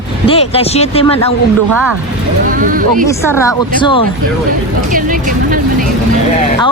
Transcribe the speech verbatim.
Di, kay siyete man ang ugduha. Og isa ra, utso. Okay, mahal man na yun.